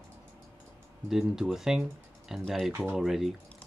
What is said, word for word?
Didn't do a thing, and there you go already.